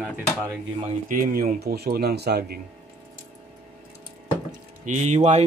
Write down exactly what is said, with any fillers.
natin para hindi mangitim yung puso ng saging. Ihiwain